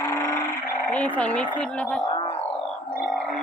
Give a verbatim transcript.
นี่ฝั่งนี้ขึ้นนะคะ